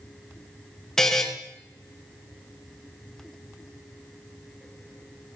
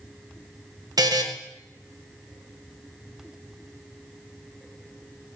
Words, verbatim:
(no speech)